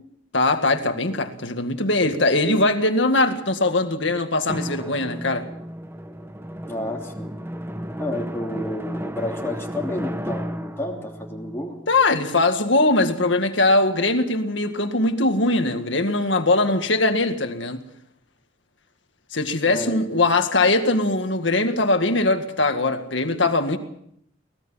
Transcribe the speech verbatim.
Tá, tá, ele tá bem, cara. Tá jogando muito bem. Ele, tá, ele e o Wagner Leonardo que estão salvando do Grêmio não passar mais vergonha, né, cara? Ah, sim. Não, o Bright White também, né? Tá, tá, tá fazendo gol. Tá, ele faz o gol, mas o problema é que a, o Grêmio tem um meio campo muito ruim, né? O Grêmio, não, a bola não chega nele, tá ligado? Se eu tivesse é. um, o Arrascaeta no, no Grêmio, tava bem melhor do que tá agora. O Grêmio tava muito...